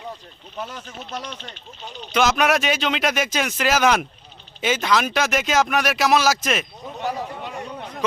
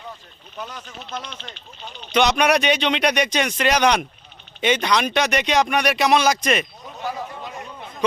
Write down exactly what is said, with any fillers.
তো আপনারা যে জমিটা দেখছেন শ্রেয়া ধান, এই ধানটা দেখে আপনাদের কেমন লাগছে?